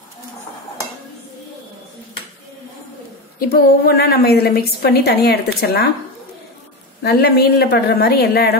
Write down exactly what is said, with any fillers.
இப்போ ஒவ்வொன்றா நம்ம இதில் மிக்ஸ் பண்ணி தனியாக எடுத்து வச்சிடலாம். நல்ல மீனில் படுற மாதிரி எல்லா இடம்